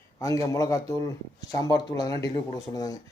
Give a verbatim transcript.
அங்கே மிளகாத்தூள் சாம்பார் தூள் அதெல்லாம் டெலிவரி கொடுக்க சொல்லுவாங்க.